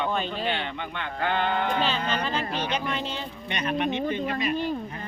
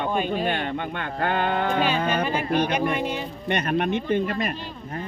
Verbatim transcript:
อ้อยเลยมากมากครับคุณแม่หันมาทางนี้จังหน่อยเนี่ยแม่หันมานิดนึงครับแม่